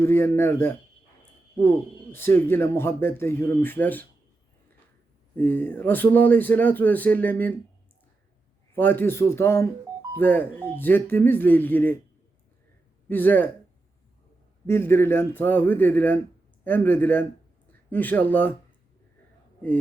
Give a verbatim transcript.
Yürüyenler de bu sevgiyle, muhabbetle yürümüşler. Ee, Resulullah Aleyhisselatü Vesselam'ın Fatih Sultan ve ceddimizle ilgili bize bildirilen, taahhüt edilen, emredilen, inşallah